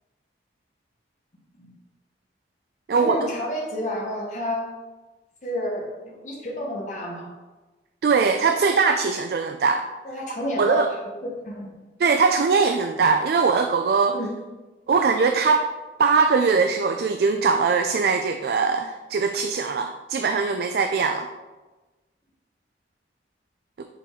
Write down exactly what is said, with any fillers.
然后我对它最大体型就是那么大，我的对它成年也是那么大，因为我的狗狗，我感觉它八个月的时候就已经长到现在这个这个体型了，基本上就没再变了。